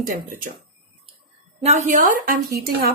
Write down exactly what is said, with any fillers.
temperature. Now here I'm heating up